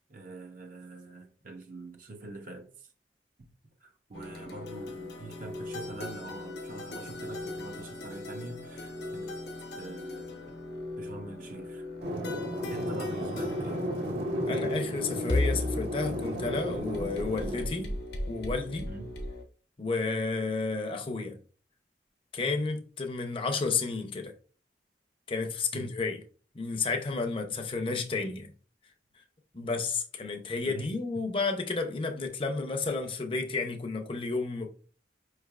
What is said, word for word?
آه، الصيف اللي فات. وبرضه في كارت الشتا ده اللي هو في شهر حداشر كده كنت برضه سفرية تانية كانت آه، في شرم الشيخ. انت بقى بالنسبة لك ايه؟ انا اخر سفريه سافرتها كنت انا ووالدتي ووالدي مم. واخويا. كانت من عشر سنين كده. كانت في مم. اسكندريه. من ساعتها ما ما تسافرناش تاني يعني. بس كانت هي دي، مم. وبعد كده بقينا بنتلم مثلا في بيت، يعني كنا كل يوم